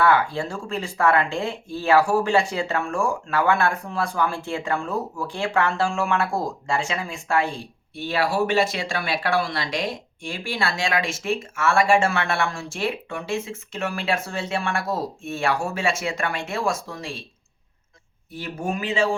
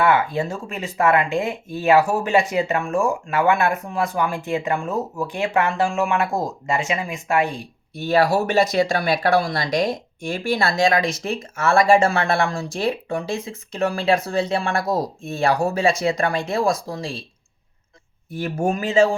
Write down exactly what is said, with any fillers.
ఎందుకు పిలుస్తారంటే ఈ అహోబిల క్షేత్రంలో నవనరసింహస్వామి క్షేత్రములు ఒకే ప్రాంతంలో మనకు దర్శనమిస్తాయి. ఈ అహోబిల క్షేత్రం ఎక్కడ ఉందంటే ఏపీ నంద్యాల డిస్టిక్ ఆలగడ్డ మండలం నుంచి ట్వంటీ సిక్స్ కిలోమీటర్స్ వెళ్తే మనకు ఈ అహోబిల క్షేత్రం అయితే వస్తుంది. ఈ భూమి మీద